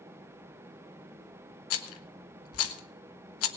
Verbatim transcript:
(no speech)